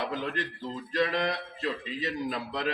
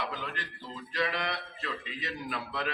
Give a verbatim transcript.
ਆਪ ਲੋ ਜੀ ਦੂਜਣ ਝੋਟੀ ਜੇ ਨੰਬਰ